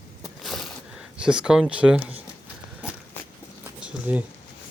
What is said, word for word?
się skończy. Czyli